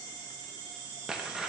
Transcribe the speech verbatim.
(no speech)